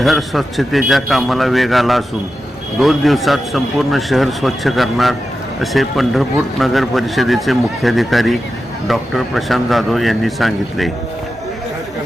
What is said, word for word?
शहर स्वच्छतेच्या कामाला वेग आला असून दोन दिवसात संपूर्ण शहर स्वच्छ करणार असे पंढरपूर नगर परिषदेचे मुख्याधिकारी डॉक्टर प्रशांत जाधव यांनी सांगितले।